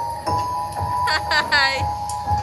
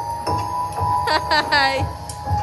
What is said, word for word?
Hi.